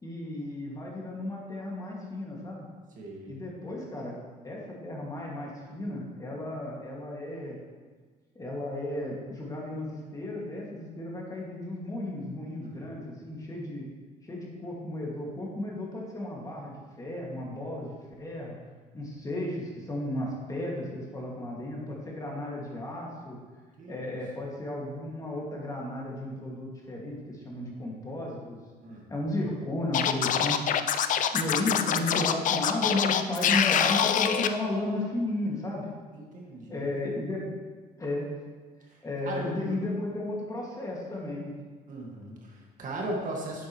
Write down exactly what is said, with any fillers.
e vai virando uma terra mais fina, sabe? E Sei. depois, cara, essa terra mais, mais fina, ela, ela é ela é jogada em umas esteiras, dessas esteiras vai cair dentro de uns moinhos, moinhos grandes, assim, cheio de, cheio de coco moedor. Coco moedor pode ser uma barra de ferro, uma bola de ferro, uns seixos, que são umas pedras que eles colocam lá dentro, pode ser granalha de aço, Que é, isso? pode ser alguma outra granalha de um produto diferente, que eles chamam de compósitos, é um zircônio, uma coisa assim. E aí, quando coloca água, ele faz um moinho para poder pegar uma lama fininha, sabe? Entendi. É, e, de- é, é, Cara, e, de- e depois tem um outro processo também. uhum. Cara, o processo